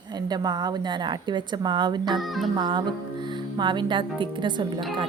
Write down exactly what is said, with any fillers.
എൻ്റെ മാവ് ഞാൻ ആട്ടി വെച്ച മാവിൻ്റെ അകത്ത് നിന്ന് മാവ് മാവിൻ്റെ ആ തിക്നെസ് ഉണ്ടല്ലോ